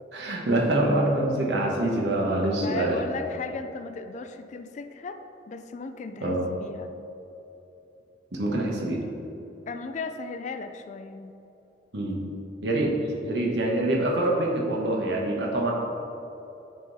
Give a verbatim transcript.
لا انا بعرف امسك احاسيسي بقى، معلش تعالى بقى اقول لك يعني. حاجة انت ما تقدرش تمسكها بس ممكن اه، تحس بيها. ممكن احس بيها. انا ممكن اسهلها لك شوية. مم. يا ريت يا ريت يعني اللي يبقى اقرب منك والله، يعني يبقى طمع.